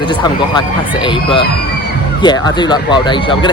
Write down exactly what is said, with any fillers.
I just haven't got hypercapacity, but yeah, I do like Wild Asia. I'm gonna